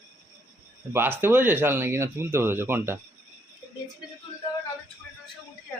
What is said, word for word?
বাঁচতে বলেছে শাল নাকি না তুলতে বলেছে কোনটা?